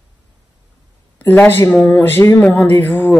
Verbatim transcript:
Là, j'ai mon, j'ai eu mon rendez-vous